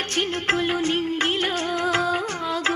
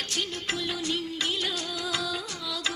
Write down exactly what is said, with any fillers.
చినుకులు నింగిలో